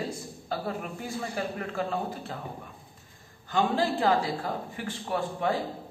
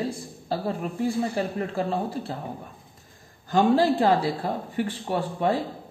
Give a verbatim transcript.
अगर रुपीज़ में कैलकुलेट करना हो तो क्या होगा। हमने क्या देखा, फिक्स कॉस्ट बाय